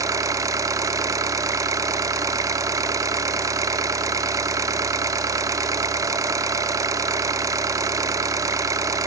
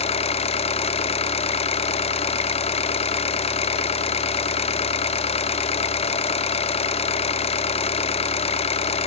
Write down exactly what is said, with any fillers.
(no speech)